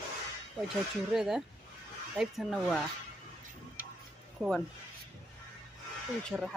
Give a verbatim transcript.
waa jaajuurada qaybtana waa kuwan uu sharax